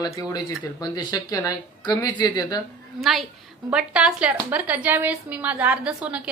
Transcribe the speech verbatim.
तेवढेच येतील पण ते शक्य नाही, कमीच येत येतं नाही. बट्टा असल्यावर बरं का, ज्या वेळेस मी माझं अर्ध सोनं